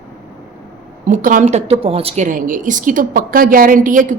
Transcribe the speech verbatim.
मुकाम तक तो पहुंच के रहेंगे, इसकी तो पक्का गारंटी है।